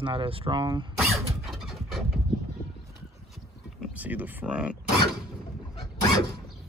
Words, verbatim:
not as strong. See the front.